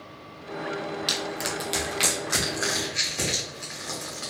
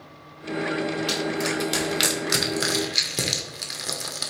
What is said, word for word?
(no speech)